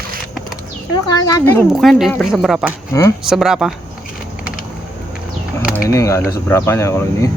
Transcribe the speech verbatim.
Bubuknya di seberapa? Hmm? Seberapa? Nah, ini nggak ada seberapanya kalau ini.